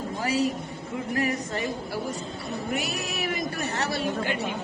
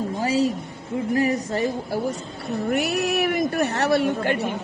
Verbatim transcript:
My goodness, I, I was craving to have a look at him.